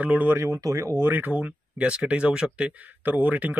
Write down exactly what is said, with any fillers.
लोडवर येऊन तो हे ओव्हर हीट होऊन गॅसकेटही जाऊ शकते. तर ओव्हर हिटिंग